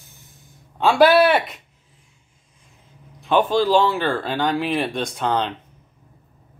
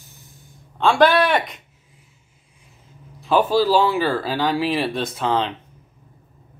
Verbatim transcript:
I'm back! Hopefully longer, and I mean it this time.